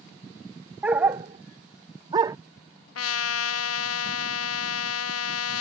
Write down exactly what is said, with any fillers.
(no speech)